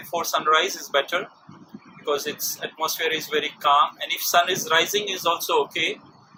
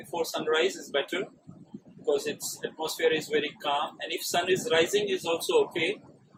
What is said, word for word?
before sunrise is better because its atmosphere is very calm, and if sun is rising is also okay,